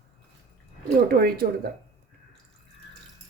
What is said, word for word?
ഇതിലോട്ട് ഒഴിച്ചു കൊടുക്കുക.